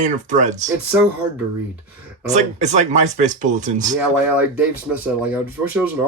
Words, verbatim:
of threads. It's so hard to read. It's um, like it's like MySpace bulletins. Yeah, like like Dave Smith said, like I just wish it was an